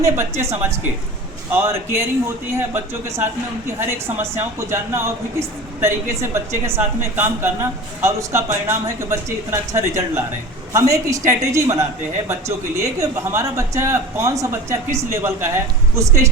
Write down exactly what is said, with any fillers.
बच्चे समझ के और केयरिंग होती है बच्चों के साथ में, उनकी हर एक समस्याओं को जानना और फिर किस तरीके से बच्चे के साथ में काम करना, और उसका परिणाम है कि बच्चे इतना अच्छा रिजल्ट ला रहे हैं। हम एक स्ट्रेटेजी बनाते हैं बच्चों के लिए कि हमारा बच्चा कौन सा बच्चा किस लेवल का है, उसके